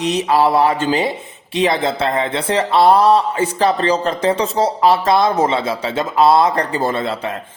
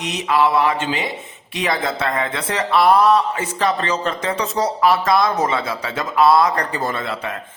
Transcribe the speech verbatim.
ई आवाज में किया जाता है। जैसे आ इसका प्रयोग करते हैं तो उसको आकार बोला जाता है, जब आ करके बोला जाता है।